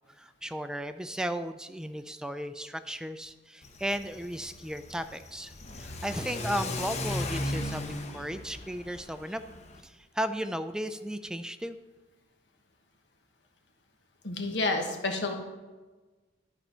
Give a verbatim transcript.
shorter episodes, unique story structures, and riskier topics. I think um, global audiences have encouraged creators to open up. Have you noticed the change too? Yes, special